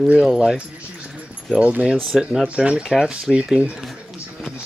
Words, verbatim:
Real life. The old man's sitting up there on the couch sleeping.